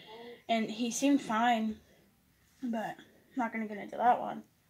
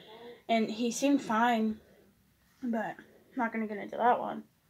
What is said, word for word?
and he seemed fine, but I'm not going to get into that one.